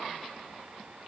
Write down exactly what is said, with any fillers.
(no speech)